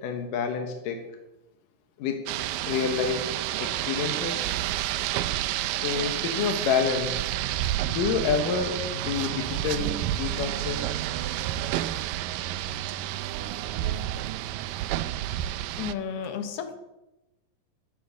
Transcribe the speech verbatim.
and balance tech with real life experiences. So, speaking of balance, do you ever do digital detoxes at Mm, so